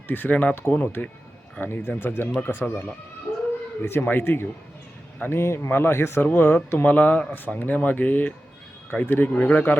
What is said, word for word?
तिसरे नाथ कोण होते आणि त्यांचा जन्म कसा झाला याची माहिती घेऊ. आणि मला हे सर्व तुम्हाला सांगण्यामागे काहीतरी एक वेगळं कारण